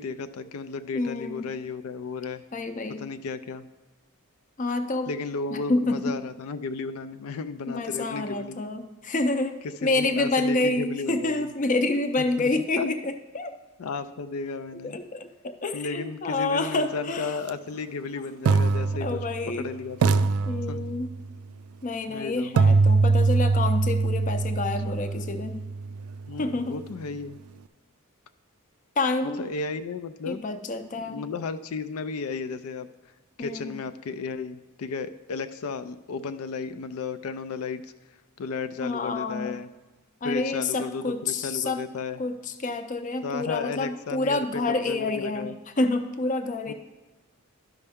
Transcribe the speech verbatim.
देखा था कि मतलब डेटा लीक हो हम्म। रहा है, ये हो रहा है, वो हो रहा है, वही वही। पता नहीं क्या क्या। हाँ तो लेकिन लोगों को मजा आ रहा था ना गिबली बनाने में। बनाते रहे मजा अपनी आ रहा गिबली। था। किसी मेरी भी बन असली की गई। गिबली बन गई। मेरी भी बन गई। आपका देखा मैंने। लेकिन किसी दिन हाँ, इंसान का असली घिबली बन जाएगा, जैसे ही कुछ वही। पकड़ लिया तो। हम्म, नहीं वही नहीं तो। है तो पता चला अकाउंट से ही पूरे पैसे गायब हो रहे किसी हम्म, वो दिन। तो है ही है। टाइम मतलब एआई ने भी मतलब बच जाता है। मतलब हर चीज में भी एआई है। जैसे आप किचन में हम्म। आपके एआई, ठीक है, एलेक्सा ओपन द लाइट, मतलब टर्न ऑन द लाइट्स, तो लाइट चालू कर देता है। हाँ, अरे फ्रिज चालू कर सब दो तो कुछ फ्रिज चालू कर सब देता है। कुछ कह तो रहे हैं, पूरा सारा मतलब एलेक्सा ने पूरा घर पे घर कब्जा करके एआई रखा है। है। पूरा घर।